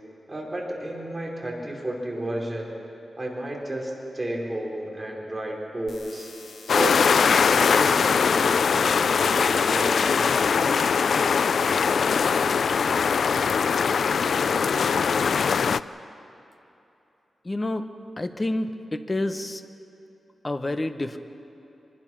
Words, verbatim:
Uh, but in my thirty forty version, I might just stay home and write poems just to escape reality. You know, I think it is a very different